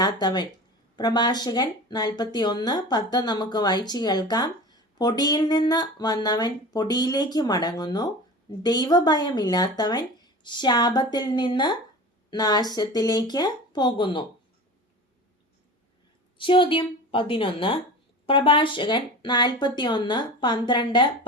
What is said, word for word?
ാത്തവൻ. പ്രഭാഷകൻ നാൽപ്പത്തി ഒന്ന് പത്ത് നമുക്ക് വായിച്ചു കേൾക്കാം. പൊടിയിൽ നിന്ന് വന്നവൻ പൊടിയിലേക്ക് മടങ്ങുന്നു. ദൈവഭയമില്ലാത്തവൻ ശാപത്തിൽ നിന്ന് നാശത്തിലേക്ക് പോകുന്നു. ചോദ്യം പതിനൊന്ന്. പ്രഭാഷകൻ നാൽപ്പത്തി ഒന്ന് പന്ത്രണ്ട്